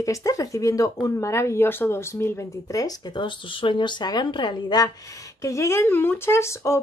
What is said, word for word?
Que estés recibiendo un maravilloso dos mil veintitrés, que todos tus sueños se hagan realidad, que lleguen muchas oportunidades